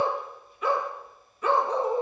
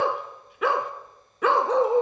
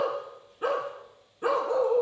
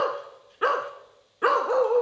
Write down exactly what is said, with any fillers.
(no speech)